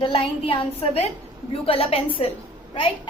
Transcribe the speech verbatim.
Underline the answer with blue color pencil, right?